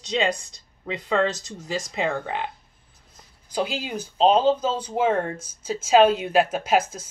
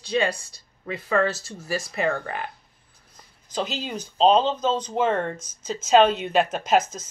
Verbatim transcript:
gist refers to this paragraph. So he used all of those words to tell you that the pesticide